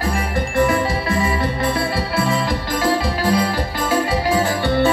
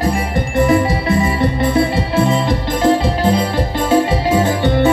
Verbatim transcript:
(no speech)